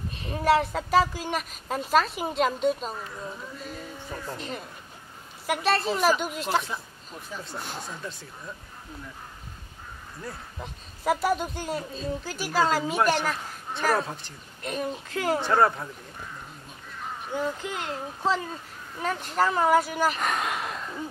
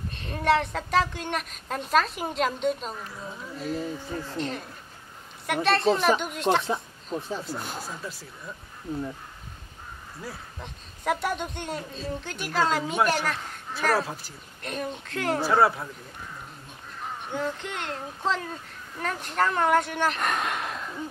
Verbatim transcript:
là sắp ta quy na làm sáng sinh giảm đôi tầng sắp ta sinh là đôi sắc sắp ta đôi cái gì càng làm mi thế na khi khi con năm tháng năm là gì na